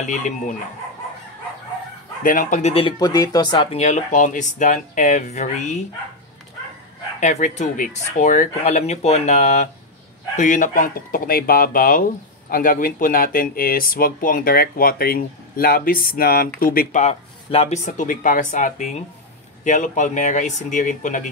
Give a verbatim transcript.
Lilim muna. Then, ang pagdidilig po dito sa ating yellow palm is done every every two weeks. Or, kung alam nyo po na tuyo na po ang tuktok na ibabaw, ang gagawin po natin is wag po ang direct watering, labis na tubig pa, labis na tubig para sa ating yellow palmera is hindi rin po naging